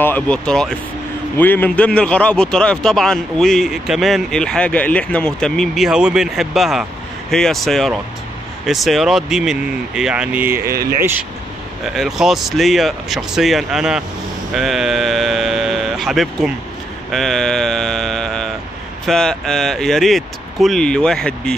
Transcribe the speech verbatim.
الغرائب والطرائف. ومن ضمن الغرائب والطرائف طبعا وكمان الحاجة اللي احنا مهتمين بيها وبنحبها هي السيارات. السيارات دي من يعني العشق الخاص ليا شخصيا. انا حبيبكم، فيا ريت كل واحد